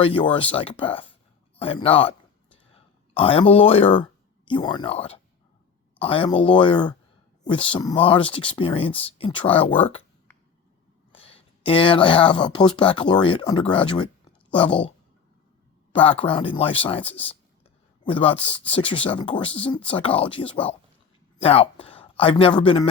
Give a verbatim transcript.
You are a psychopath. I am not. I am a lawyer. You are not. I am a lawyer with some modest experience in trial work. And I have a post-baccalaureate undergraduate level background in life sciences with about six or seven courses in psychology as well. Now, I've never been a